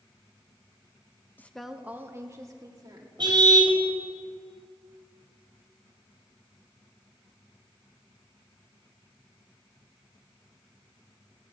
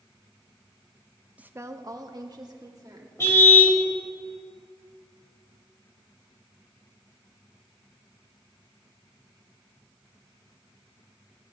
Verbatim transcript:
Dispel all anxious concern.